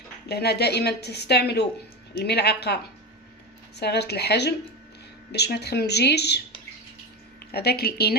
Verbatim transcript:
لهنا دائما تستعملوا الملعقه صغيره الحجم باش ما تخمجيش هذاك الاناء